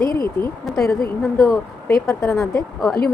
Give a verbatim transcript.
ಅದೇ ರೀತಿ ಅಂತ ಇರೋದು ಇನ್ನೊಂದು ಪೇಪರ್ ಥರನಂತೆ ಅಲ್ಯೂಮಿನಿಯಂ